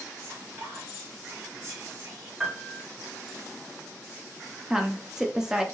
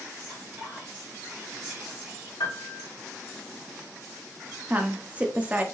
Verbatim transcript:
Come, sit beside